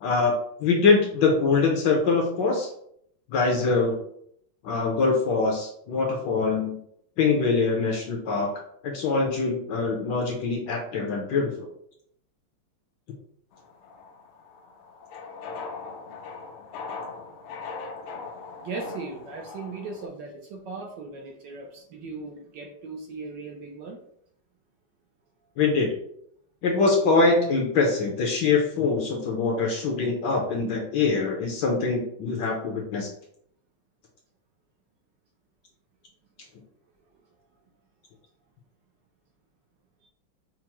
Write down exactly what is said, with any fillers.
Uh, we did the Golden Circle, of course, Geyser, uh, Gulf Falls, Waterfall, Pink William National Park. It's all ge- uh, logically active and beautiful. Yes, you. I've seen videos of that. It's so powerful when it erupts. Did you get to see a real big one? We did. It was quite impressive. The sheer force of the water shooting up in the air is something you have to witness.